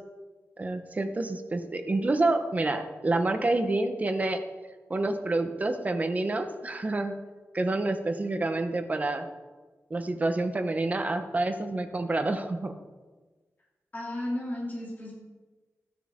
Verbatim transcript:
Eh, ciertos espe incluso, mira, la marca Isdin tiene unos productos femeninos que son específicamente para la situación femenina, hasta esos me he comprado. Ah, no manches, pues